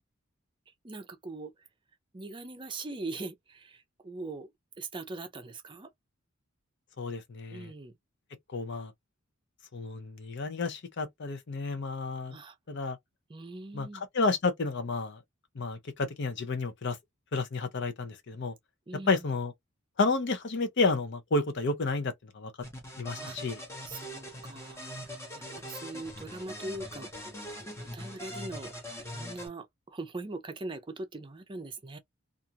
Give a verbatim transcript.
なんかこう、苦々しい、こう、スタートだったんですか？そうですね。うん。結構、まあ、その、苦々しかったですね。まあ、あ、ただ、うまあ、ーん。勝てはしたっていうのが、まあまあ、結果的には自分にもプラスプラスに働いたんですけども、やっぱりうん。その、頼んで初めて、あの、ま、こういうことは良くないんだっていうのが分かりましたあ、し、そうか。やっぱりそういうドラマというか、舞台裏でのいろんな思いもかけないことっていうのはあるんですね。